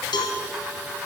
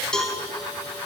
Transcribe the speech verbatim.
(no speech)